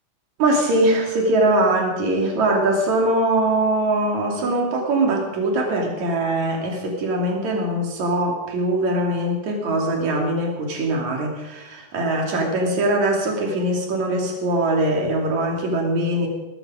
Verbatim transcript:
Ma sì, si tira avanti. Guarda, sono, sono un po' combattuta perché effettivamente non so più veramente cosa diamine cucinare. Eh, cioè, il pensiero adesso che finiscono le scuole e avrò anche i bambini